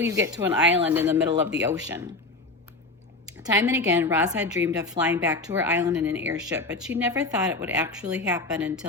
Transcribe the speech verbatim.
you get to an island in the middle of the ocean. Time and again, Roz had dreamed of flying back to her island in an airship, but she never thought it would actually happen until